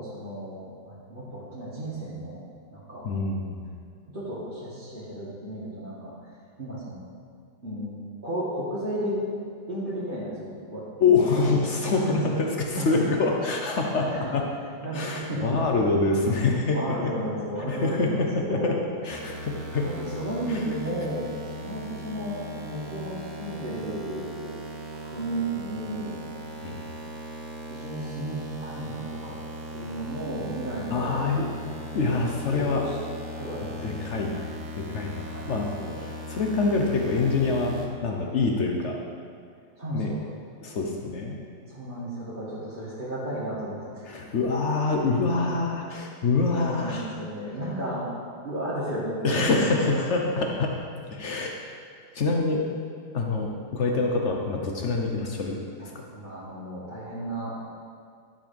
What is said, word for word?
その、もっと大きな人生の、なんか、うん。ちょっと視野視野広げてみると、なんか、今その、うん、こ国際勉勉強できないんですよ、僕は。おお、そうなんですか、すごい。なんかワールドですワールドなんですよ。ワールドなんですけど、なんかそういう意味でも、本当その、僕の住んでる国に一緒に住みたいなとかっていうのも未来にああ、いや、それはしてはいるでかい、でかい。まあ、それ考えると結構エンジニアは、なんだ、いいというか、そうなんですよ。ね、そうですね。そうなんですよ。だからちょっとそれ捨てがたいなと思ってて。うわー、うわー、うそうわなんですよね。なんか、うわーですよね。ー。ちなみに、あの、ご相手の方は今どちらにいらっしゃるんですか？今、あの、大変な